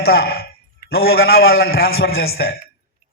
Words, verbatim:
నువ్వు గనా వాళ్ళని ట్రాన్స్ఫర్ చేస్తే